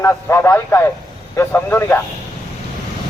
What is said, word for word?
स्वाभाविक आहे हे समजून घ्या।